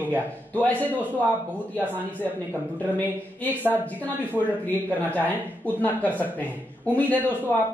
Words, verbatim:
हो गया। तो ऐसे दोस्तों आप बहुत ही आसानी से अपने कंप्यूटर में एक साथ जितना भी फोल्डर क्रिएट करना चाहें उतना कर सकते हैं। उम्मीद है दोस्तों आप